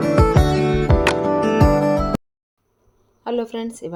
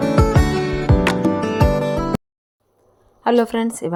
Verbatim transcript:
hello friends,